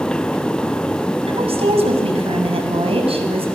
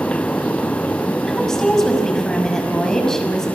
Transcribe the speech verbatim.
Come upstairs with me for a minute, Lloyd, she whispered.